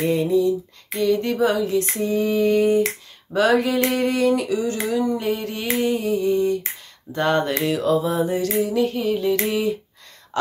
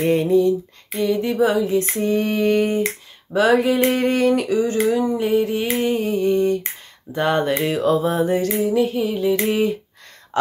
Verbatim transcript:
Türkiye'nin yedi bölgesi, bölgelerin ürünleri, dağları, ovaları, nehirleri,